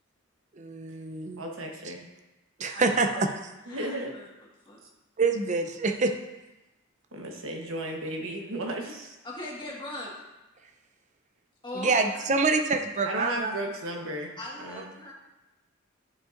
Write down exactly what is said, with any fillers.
Mm. I'll text her. This bitch. I'm gonna say join, baby. What? Okay, get Brooke. Oh. Yeah, somebody text Brooke. I don't have Brooke's number. I don't have her.